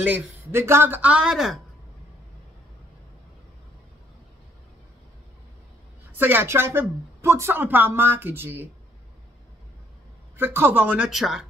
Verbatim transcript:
live. The gag on. So yeah, try to put something upon Marky G. To cover on a track.